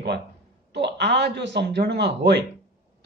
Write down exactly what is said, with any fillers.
વાત તો આ જો સમજણમાં હોય